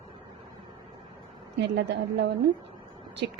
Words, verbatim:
ಎಲ್ಲದ ಎಲ್ಲವನ್ನು ಚಿಕ್ಕ